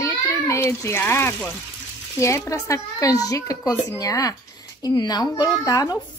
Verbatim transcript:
litro e meio de água, que é para essa canjica cozinhar e não grudar no